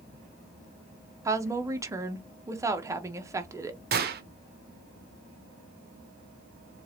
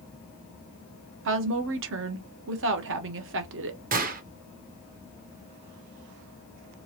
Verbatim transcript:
Cosmo returned without having affected it.